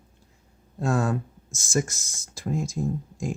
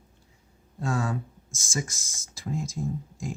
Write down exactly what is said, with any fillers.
Um, six, twenty eighteen, eight.